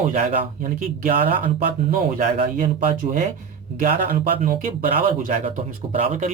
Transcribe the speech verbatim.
हो जाएगा, यानी कि ग्यारह अनुपात नौ हो जाएगा। ये अनुपात जो है ग्यारह अनुपात नौ के बराबर हो जाएगा, तो हम इसको बराबर कर